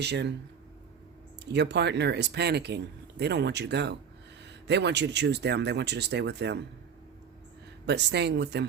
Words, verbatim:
Your partner is panicking. They don't want you to go. They want you to choose them. They want you to stay with them. But staying with them